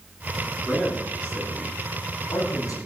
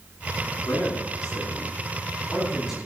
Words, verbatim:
Brand said, hearken to